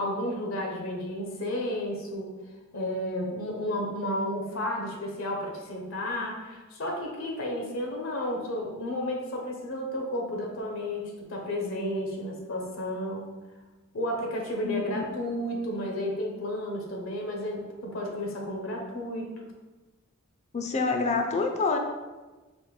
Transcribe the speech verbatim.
Alguns lugares vendem incenso, é, uma, uma almofada especial para te sentar. Só que quem está iniciando, não. Só- No momento só precisa do teu corpo, da tua mente, tu tá presente na situação. O aplicativo ele é gratuito, mas aí tem planos também, mas ele, tu pode começar como gratuito. O seu é gratuito?